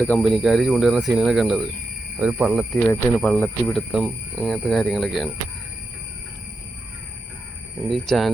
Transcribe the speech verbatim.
കമ്പനിക്കാർ ചൂണ്ടിടുന്ന സീനാണ് കണ്ടത്. അവർ പള്ളത്തി വേട്ടയാണ്, പള്ളത്തി പിടുത്തം, അങ്ങനത്തെ കാര്യങ്ങളൊക്കെയാണ്. എൻ്റെ ഈ ചാനൽ